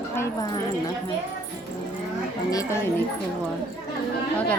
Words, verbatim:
ไข่บานนะคะตอนนี้ก็อยู่ในครัวก็